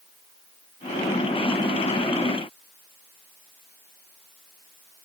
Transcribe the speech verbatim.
(no speech)